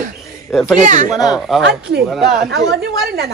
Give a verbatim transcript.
Fanya tu. Atli. Awani wali na